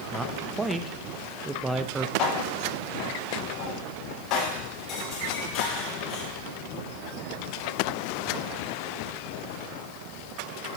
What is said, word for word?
Not quite, replied Purple.